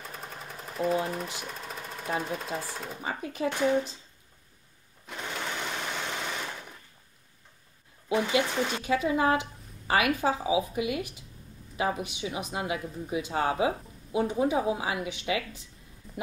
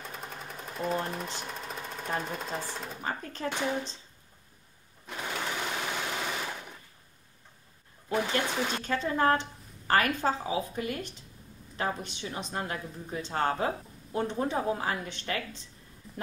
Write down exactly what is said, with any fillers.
Und dann wird das hier oben abgekettet. Und jetzt wird die Kettelnaht einfach aufgelegt, da wo ich es schön auseinandergebügelt habe, und rundherum angesteckt.